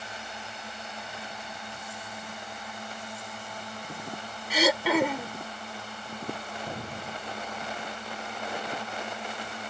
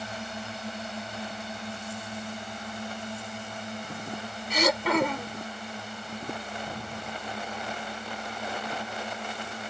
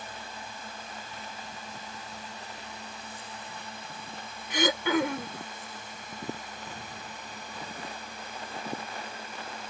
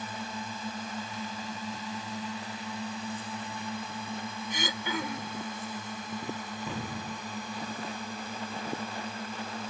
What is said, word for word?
(no speech)